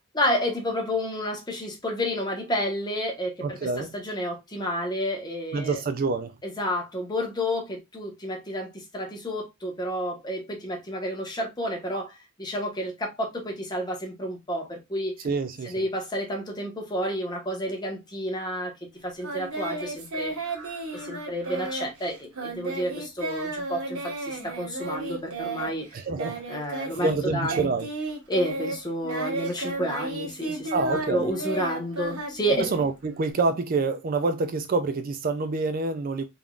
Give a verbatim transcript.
No, è è tipo proprio una specie di spolverino, ma di pelle, e che per questa Okay. stagione è ottimale, Mezza ehm stagione. esatto, bordeaux che tu ti metti tanti strati sotto, però e poi ti metti magari uno sciarpone, però diciamo che il cappotto poi ti salva sempre un po', per cui Sì, sì, se devi sì. passare tanto tempo fuori una cosa elegantina che ti fa sentire a tuo agio è sempre è sempre ben accetta e e devo dire questo giubbotto infatti si sta consumando perché ormai, ehm, lo Quanto metto tempo da ce l'hai? eh, penso almeno cinque anni, sì, si sta Ah, proprio okay. usurando. Sì, A me e sono que quei capi che una volta che scopri che ti stanno bene non li